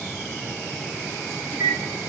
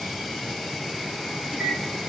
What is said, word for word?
(no speech)